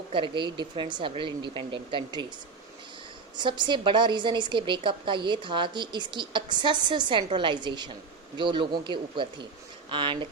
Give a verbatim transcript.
कर गई different several independent countries. सबसे बड़ा रीज़न इसके ब्रेकअप का ये था कि इसकी एक्सेसिव सेंट्रलाइजेशन जो लोगों के ऊपर थी, एंड